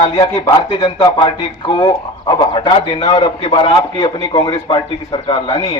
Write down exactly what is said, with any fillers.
लिया कि भारतीय जनता पार्टी को अब हटा देना और अब की बार आपकी अपनी कांग्रेस पार्टी की सरकार लानी है।